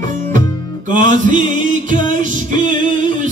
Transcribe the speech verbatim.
Gazi köşkü